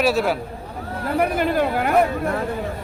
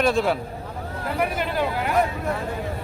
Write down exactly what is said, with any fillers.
দেবেন।